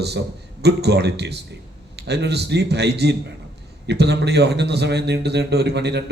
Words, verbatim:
Good quality sleep. അതിനൊരു sleep hygiene വേണം. ഇപ്പം നമ്മൾ ഈ ഉറങ്ങുന്ന സമയം നീണ്ടു നീണ്ട് ഒരു മണി രണ്ട്